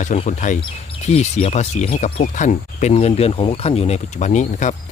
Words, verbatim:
ประชาชนคนไทยที่เสียภาษีให้กับพวกท่านเป็นเงินเดือนของพวกท่านอยู่ในปัจจุบันนี้นะครับ